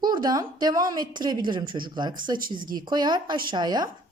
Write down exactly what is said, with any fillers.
Buradan devam ettirebilirim çocuklar. Kısa çizgiyi koyar aşağıya